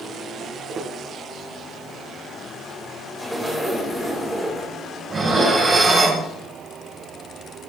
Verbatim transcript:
(no speech)